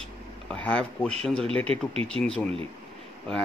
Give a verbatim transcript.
have questions related to teachings only.